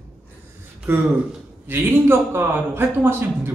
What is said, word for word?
그 이제 일 인 격가로 활동하시는 분들